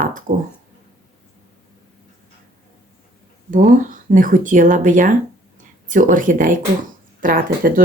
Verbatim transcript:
татку. Бо не хотіла би я цю орхідейку втратити.